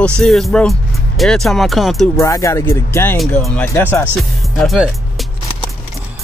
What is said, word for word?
So serious, bro. Every time I come through, bro, I gotta get a gang going. Like, that's how I see. Matter of fact,